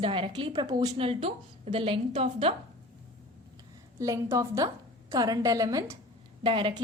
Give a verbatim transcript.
directly proportional to the length of the length of the current element, directly